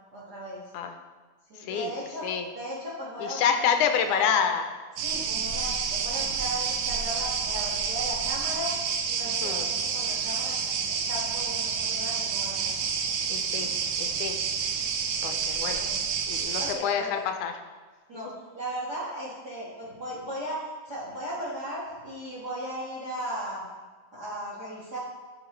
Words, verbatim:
otra vez. Ah, sí, sí. De hecho, sí. De hecho, pues, bueno, y ya estate preparada. Sí, mira, te pones cada vez que andaba en la batería de la cámara y con eso uh-huh. con la cámara está todo un poco más de como antes. Sí, sí, sí, sí. Porque bueno, no se puede dejar pasar. No, la verdad, este, voy, voy, a, o sea, voy a colgar y voy a ir a, a revisar